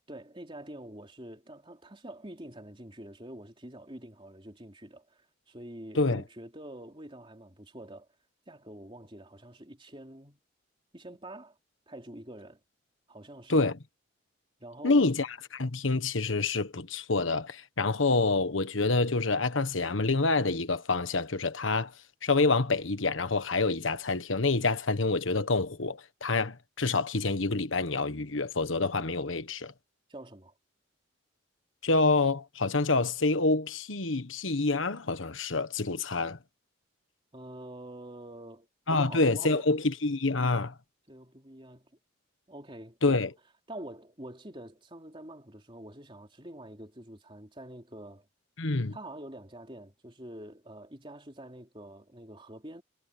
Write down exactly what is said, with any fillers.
对，那家店我是，但他他是要预定才能进去的，所以我是提早预定好了就进去的，所以我对，觉得味道还蛮不错的，价格我忘记了，好像是一千一千八泰铢一个人，好像是。对，然后那一家餐厅其实是不错的。然后我觉得就是 Icon C M 另外的一个方向，就是它稍微往北一点，然后还有一家餐厅，那一家餐厅我觉得更火，它至少提前一个礼拜你要预约，否则的话没有位置。叫什么？叫好像叫 C O P P E R，好像是自助餐呃，啊，对，C 哦哦 O P P E R，这个不一样。OK，但对，但我我记得上次在曼谷的时候，我是想要吃另外一个自助餐，在那个，它嗯好像有两家店，就是呃一家是在那个那个河边，